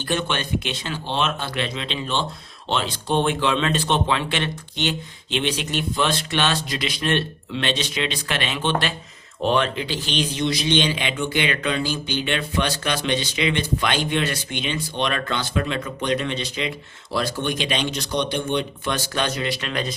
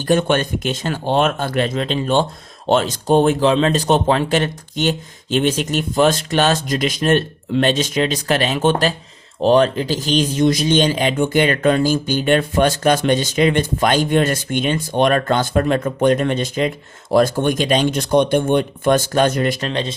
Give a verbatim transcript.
Legal qualification और a graduate in law, और इसको वही गवर्नमेंट इसको अपॉइंट करती है। ये basically first class jurisdictional magistrate इसका रैंक होता है, और it he is usually an advocate, attorney, pleader, first class magistrate with five years experience और अ ट्रांसफर्ड मेट्रोपॉलिटन मैजिस्ट्रेट, और इसको वही रैंक जिसका होता है वो फर्स्ट क्लास जुडिशनल मैजिस्ट्रेट